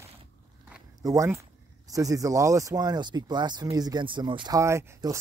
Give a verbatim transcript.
The one says he's the lawless one. He'll speak blasphemies against the Most High. He'll